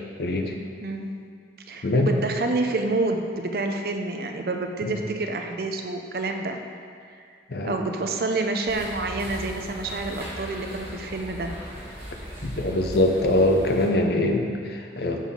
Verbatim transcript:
قولي لي. بجد؟ وبتدخلني في المود بتاع الفيلم، يعني ب- ببتدي افتكر احداثه والكلام ده، او آه، بتوصل لي مشاعر معينه زي مثلا مشاعر الابطال اللي كانوا في الفيلم ده. بالظبط اه كمان يعني ايه